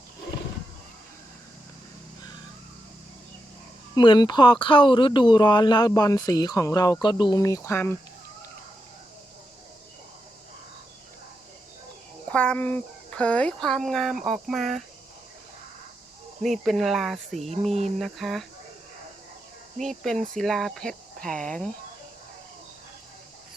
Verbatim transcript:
เหมือนพอเข้าฤดูร้อนแล้วบอลสีของเราก็ดูมีความความเผยความงามออกมานี่เป็นราศีมีนนะคะนี่เป็นศิลาเพชรแผลง